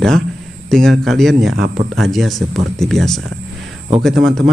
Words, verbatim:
Ya, tinggal kalian ya upload aja seperti biasa. Oke teman-teman.